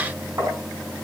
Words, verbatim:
(no speech)